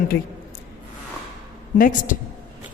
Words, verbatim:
நன்றி. நெக்ஸ்ட்